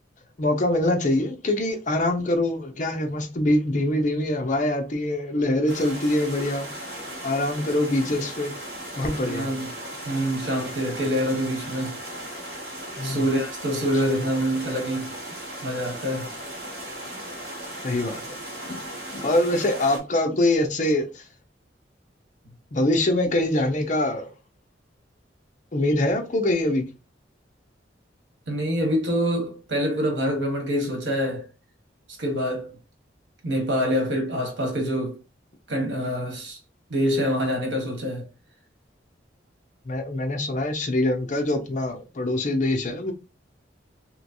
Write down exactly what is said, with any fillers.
मौका मिलना चाहिए क्योंकि आराम करो, क्या है, मस्त धीमी धीमी हवाएं आती है, लहरें चलती है, बढ़िया आराम करो बीचेस पे, बहुत बढ़िया। हाँ, हम्म, शाम के रहते लहरों के बीच में हम्म, सूर्यास्त तो सूर्य देखना में अलग ही मजा आता है। सही बात है। और वैसे आपका कोई ऐसे भविष्य में कहीं जाने का उम्मीद है आपको कहीं अभी? नहीं, अभी तो पहले पूरा भारत भ्रमण का ही सोचा है। उसके बाद नेपाल या फिर आसपास के जो कं- अ, देश है वहां जाने का सोचा है। मैं मैंने सुना है श्रीलंका जो अपना पड़ोसी देश है वो